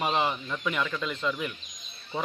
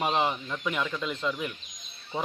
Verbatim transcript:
மாதா நற்பணி அறக்கட்டளை சார்பில்